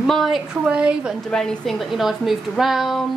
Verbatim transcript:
microwave under anything that you know I've moved around.